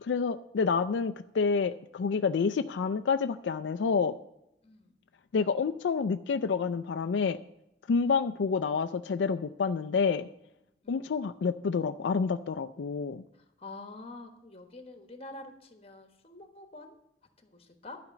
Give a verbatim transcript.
그래서 근데 나는 그때 거기가 네 시 반까지밖에 안 해서 음. 내가 엄청 늦게 들어가는 바람에 금방 보고 나와서 제대로 못 봤는데 음. 엄청 예쁘더라고. 아름답더라고. 아, 그럼 여기는 우리나라로 치면 수목원 같은 곳일까?